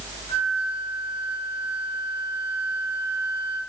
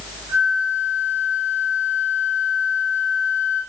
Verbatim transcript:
(no speech)